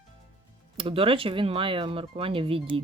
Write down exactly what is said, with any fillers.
До речі, він має маркування ві ді.